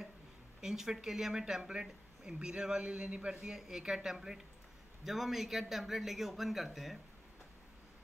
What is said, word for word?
Inch fit के लिए हमें टेम्पलेट इंपीरियल वाली लेनी पड़ती है, ए कैट टेम्पलेट। जब हम ए कैट टेम्पलेट लेके ओपन करते हैं